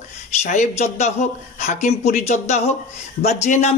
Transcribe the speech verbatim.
সাহেব যোদ্ধা হোক, হাকিমপুরি যোদ্ধা হোক বা যে নামে